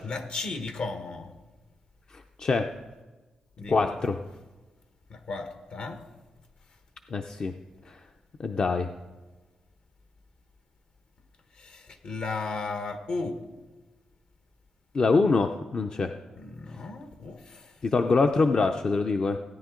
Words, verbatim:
La C di Como. C'è. quattro. La quarta. Eh sì. Dai. La U. La uno non c'è. No. Ti tolgo l'altro braccio, te lo dico, eh.